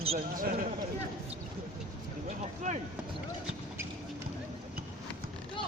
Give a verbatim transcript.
人生，你们好醉。